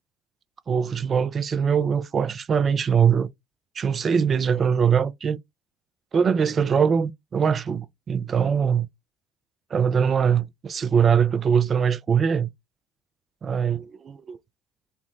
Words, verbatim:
O futebol não tem sido meu, meu forte ultimamente, não, viu? Tinha uns seis meses já que eu não jogava, porque toda vez que eu jogo, eu machuco. Então, tava dando uma, uma segurada que eu tô gostando mais de correr. Aí